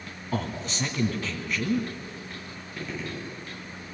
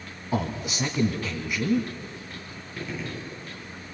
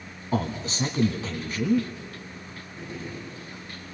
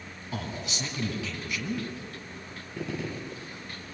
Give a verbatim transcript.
On the second occasion,